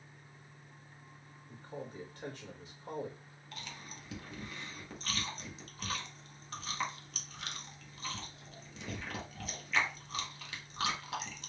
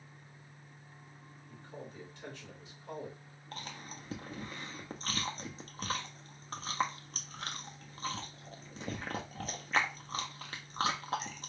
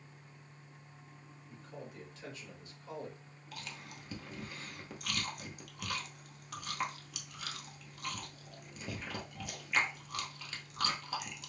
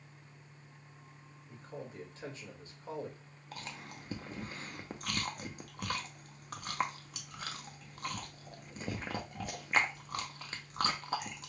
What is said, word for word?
He called the attention of his colleague.